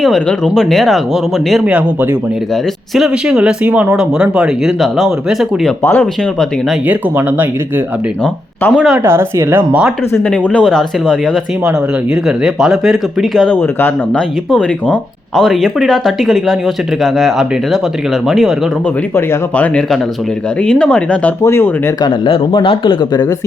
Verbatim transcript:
அவர்கள் ரொம்ப நேராகவும் ரொம்ப நேர்மையாகவும் பதிவு பண்ணியிருக்காரு. சில விஷயங்கள்ல சீமானோட முரண்பாடு இருந்தாலும் அவர் பேசக்கூடிய பல விஷயங்கள் பார்த்தீங்கன்னா ஏற்கும் மனம் தான் இருக்கு அப்படின்னும், தமிழ்நாட்டு அரசியல்ல மாற்று சிந்தனை உள்ள ஒரு அரசியல்வாதியாக சீமான் அவர்கள் இருக்கிறதே பல பேருக்கு பிடிக்காத ஒரு காரணம் தான் இப்போ வரைக்கும் அவரை எப்படிடா தட்டி கழிக்கலாம்னு யோசிச்சுட்டு இருக்காங்க அப்படின்றத பத்திரிகையாளர் மணி அவர்கள் ரொம்ப வெளிப்படையாக பல நேர்காணல சொல்லியிருக்காரு. இந்த மாதிரி தான் தற்போதைய ஒரு நேர்காணல்ல ரொம்ப நாட்களுக்கு பிறகு